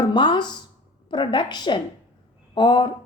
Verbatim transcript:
mass production or